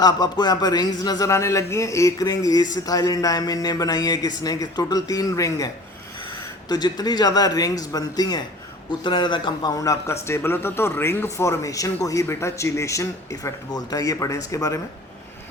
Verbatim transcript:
आप आपको यहाँ पर रिंग्स नज़र आने लगी हैं। एक रिंग ए से थाईलैंड डायमंड ने बनाई है, किसने, कि टोटल तीन रिंग है। तो जितनी ज़्यादा रिंग्स बनती हैं उतना ज़्यादा कंपाउंड आपका स्टेबल होता है। तो रिंग फॉर्मेशन को ही बेटा चिलेशन इफेक्ट बोलता है। ये पढ़ें इसके बारे में।